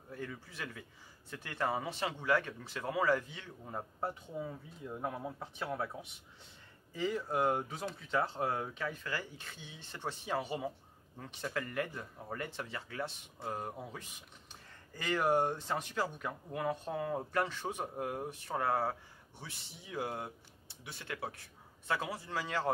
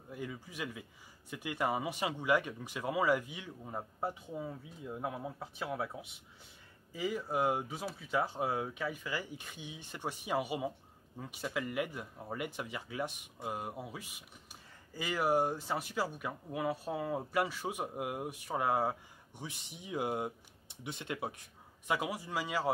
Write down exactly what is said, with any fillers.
est le plus élevé. C'était un ancien goulag, donc c'est vraiment la ville où on n'a pas trop envie euh, normalement de partir en vacances. Et euh, deux ans plus tard, euh, Caril Ferret écrit cette fois-ci un roman donc, qui s'appelle Led. Alors Led, ça veut dire glace euh, en russe. Et euh, c'est un super bouquin où on en prend plein de choses euh, sur la Russie euh, de cette époque. Ça commence d'une manière